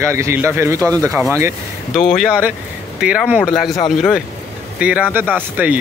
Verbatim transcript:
करके शील्ड फिर भी तुहानूं दिखावांगे। दो हज़ार तेरह मॉडल है किसान वीरो, तेरह तो दस तेई